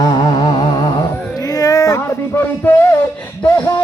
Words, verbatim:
বিপরীতে দেখা